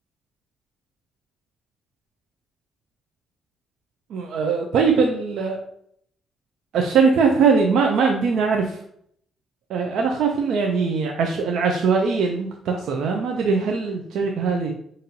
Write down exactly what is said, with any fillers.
م آآ طيب ال الشركات هذه ما ما يمديني أعرف. آآ أنا أخاف إنه يعني عش العشوائية اللي ممكن تحصل، أنا ما أدري هل الشركة هذه